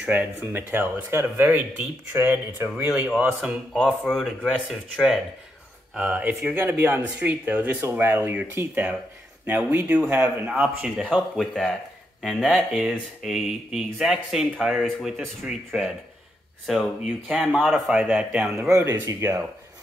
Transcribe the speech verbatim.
tread from Mattel. It's got a very deep tread. It's a really awesome off-road aggressive tread. Uh, if you're going to be on the street, though, this will rattle your teeth out. Now, we do have an option to help with that, and that is a the exact same tires with the street tread. So you can modify that down the road as you go.